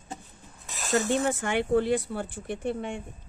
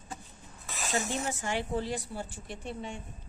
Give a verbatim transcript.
सर्दी में सारे कोलियस मर चुके थे। मैं